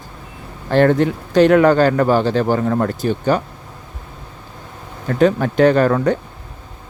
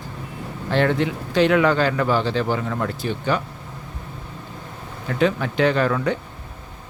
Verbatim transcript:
അയാളിതിൽ കയ്യിലുള്ള ആ കയറിൻ്റെ ഭാഗത്തെ പോലെ ഇങ്ങനെ മടക്കി വെക്കുക. എന്നിട്ട് മറ്റേ കയറുകൊണ്ട്